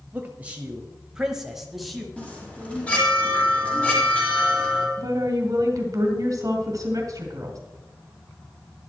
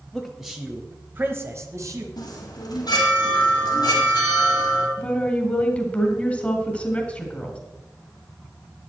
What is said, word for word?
Look at the shoe. Princess, the shoe. But are you willing to burden yourself with some extra girls?